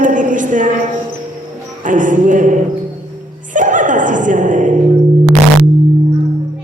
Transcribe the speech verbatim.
ikustea. Aizue, zer bat hasi zaten?